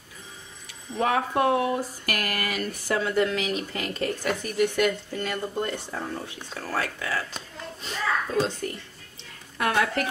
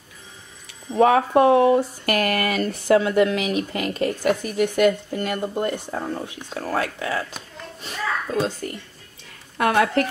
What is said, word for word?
waffles and some of the mini pancakes. I see this says Vanilla Bliss. I don't know if she's gonna like that, but we'll see. Um, I picked